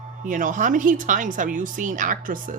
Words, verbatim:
You know, how many times have you seen actresses